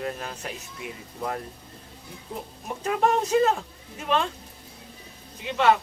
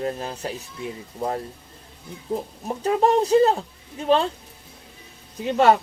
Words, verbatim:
na nasa spiritual. Magtrabaho sila, di ba? Sige ba?